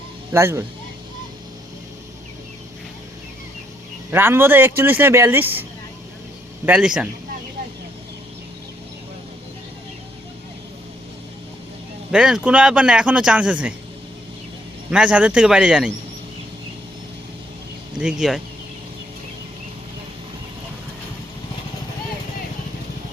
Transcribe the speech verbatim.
last ball run बोध एकचल्लिस में बयाल्लिस बयाल्लिस run Beren कोनो ব্যাপার না এখনো চান্স আছে ম্যাচ হাতের থেকে বাইরে যায় নাই দেখি কি হয়